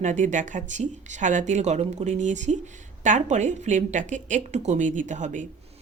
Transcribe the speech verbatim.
আপনাদের দেখাচ্ছি। সাদা তেল গরম করে নিয়েছি, তারপরে ফ্লেমটাকে একটু কমিয়ে দিতে হবে।